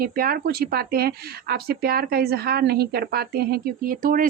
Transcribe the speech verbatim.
प्यार को छिपाते हैं, आपसे प्यार का इजहार नहीं कर पाते हैं, क्योंकि ये थोड़े